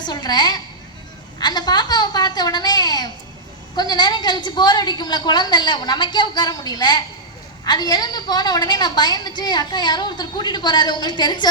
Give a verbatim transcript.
சொல்றேன். அந்த பாப்பாவை பார்த்த உடனே கொஞ்ச நேரம் கழிச்சு போர் அடிக்கும்ல, குழந்தை இல்ல, நமக்கே உட்கார முடியல. அது எழுந்து போன உடனே நான் பயந்துட்டு, அக்கா யாரோ ஒருத்தர் கூட்டிட்டு போறாரு, உங்களுக்கு தெரிஞ்ச